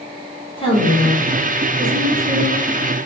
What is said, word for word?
Television. Proceed to